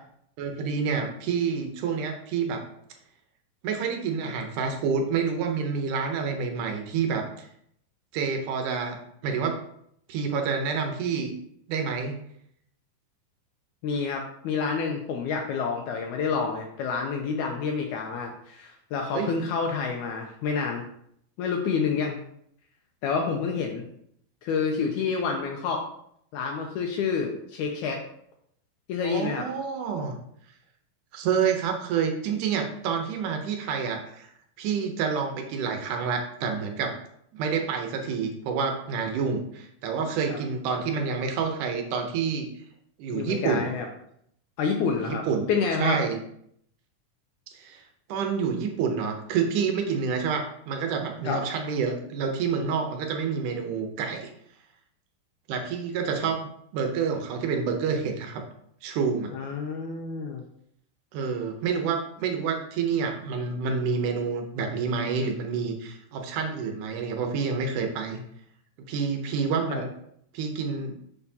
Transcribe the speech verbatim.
เออพอดีเนี่ยพี่ช่วงเนี้ยพี่แบบไม่ค่อยได้กินอาหารฟาสต์ฟู้ดไม่รู้ว่ามันมีร้านอะไรใหม่ๆที่แบบเจพอจะหมายถึงว่าพี่พอจะแนะนำพี่ได้ไหมมีครับมีร้านหนึ่งผมอยากไปลองแต่ยังไม่ได้ลองเลยเป็นร้านหนึ่งที่ดังที่อเมริกามากแล้วเขาเฮ้ยเพิ่งเข้าไทยมาไม่นานไม่รู้ปีหนึ่งยังแต่ว่าผมเพิ่งเห็นคืออยู่ที่วันแบงคอกร้านมันคือชื่อเชคแช c กที่เคยได้อ๋ยินไหมครับอเคยครับเคยจริงๆอ่ะตอนที่มาที่ไทยอ่ะพี่จะลองไปกินหลายครั้งแล้วแต่เหมือนกับไม่ได้ไปสักทีเพราะว่างานยุ่งแต่ว่าเคยกินตอนที่มันยังไม่เข้าไทยตอนที่อยู่อยู่อเมริกาญี่ปุ่นแบบเอาญี่ปุ่นเหรอครับญี่ปุ่นเป็นไงใช่ บ้างตอนอยู่ญี่ปุ่นเนาะคือพี่ไม่กินเนื้อใช่ป่ะมันก็จะแบบมีออปชั่นครับไม่เยอะแล้วที่เมืองนอกมันก็จะไม่มีเมนูไก่และพี่ก็จะชอบเบอร์เกอร์ของเขาที่เป็นเบอร์เกอร์เห็ดอะครับชรูมอ่ะอ่าเออไม่รู้ว่าไม่รู้ว่าที่นี่อ่ะมันมันมีเมนูแบบนี้ไหมหรือมันมีออปชั่นอื่นไหมอะไรเงี้ยเพราะพี่ยังไม่เคยไปพี่พี่ว่ามันแบบพี่กิน